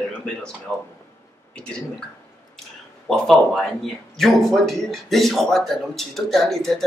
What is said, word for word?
remember it was my album. It didn't make up. Wafa wanya. You what did? This what I don't